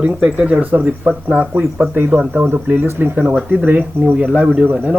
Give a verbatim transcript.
link package ಎರಡು ಸಾವಿರದ ಇಪ್ಪತ್ನಾಲ್ಕು ಇಪ್ಪತ್ತೈದು ಅಂತ ಒಂದು ಪ್ಲೇಲಿಸ್ಟ್ ಲಿಂಕನ್ನು ಒತ್ತಿದ್ರೆ ನೀವು ಎಲ್ಲ ವಿಡಿಯೋಗಳನ್ನು